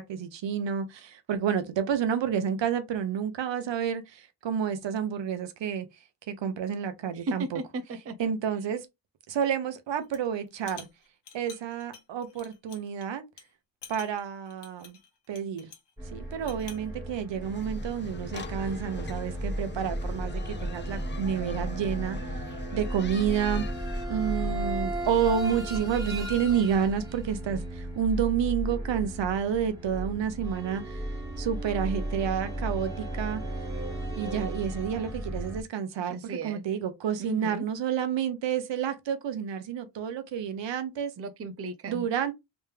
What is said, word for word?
que si chino, porque bueno, tú te puedes una hamburguesa en casa, pero nunca vas a ver como estas hamburguesas que, que compras en la calle tampoco. Entonces, solemos aprovechar esa oportunidad para pedir, ¿sí? Pero obviamente que llega un momento donde uno se cansa, no sabes qué preparar, por más de que tengas la nevera llena de comida, mm, o muchísimas veces no tienes ni ganas porque estás un domingo cansado de toda una semana súper ajetreada, caótica, y ya, y ese día lo que quieres es descansar, porque Así como es. te digo, cocinar Ujú. no solamente es el acto de cocinar, sino todo lo que viene antes, Lo que implica. durante